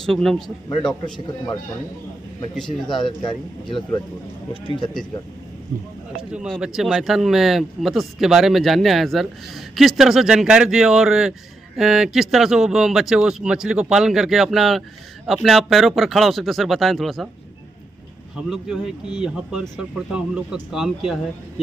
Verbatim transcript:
शुभ नाम सर? मेरा डॉक्टर शेखर कुमार सोनी, मैं कृषि विभाग अधिकारी जिला सूरजपुर, पोस्टिंग छत्तीसगढ़। जो बच्चे मैथन में मत्स्य के बारे में जानने आए सर, किस तरह से जानकारी दिए और किस तरह से वो बच्चे उस मछली को पालन करके अपना अपने आप पैरों पर खड़ा हो सकते, सर बताएं थोड़ा सा। हम लोग जो है कि यहाँ पर सर्वप्रथम हम लोग का काम क्या है